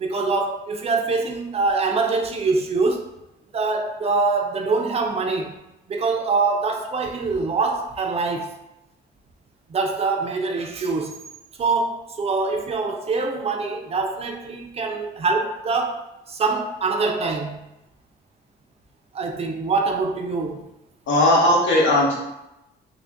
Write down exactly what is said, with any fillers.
because of if you are facing uh, emergency issues that uh, they don't have money, because uh, that's why he lost her life. That's the major issues. So so if you have saved money, definitely can help the some another time, I think. What about you? Uh, okay. Um,